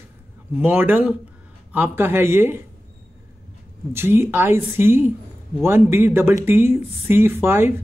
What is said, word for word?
model आपका है ये जी आई सी one B double T C five